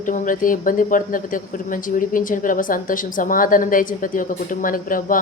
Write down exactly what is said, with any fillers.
కుటుంబంలో అయితే ఇబ్బంది పడుతున్నారు ప్రతి ఒక్క కుటుంబం నుంచి విడిపించండి ప్రభా, సంతోషం సమాధానం దయచేయండి ప్రతి ఒక్క కుటుంబానికి ప్రభా.